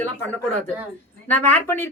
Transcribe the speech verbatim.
இதெல்லாம் பண்ணக்கூடாது. நான் வேர் பண்ணி